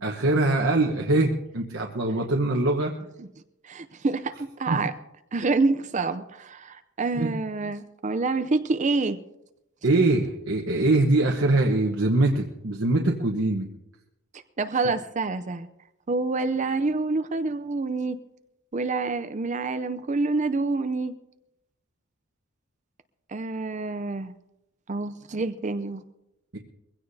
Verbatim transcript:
اخرها قال اهي. انت هتلخبطي لنا اللغه. لا اغانيك صعبه. أه... اقول اعمل فيكي ايه؟ ايه ايه, إيه دي اخرها ايه؟ بذمتك بذمتك ودينك. طب خلاص سهله سهله. هو اللي عيونه خدوني والع... من العالم كله نادوني. اه اهو ايه تاني اهو.